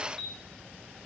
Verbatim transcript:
(no speech)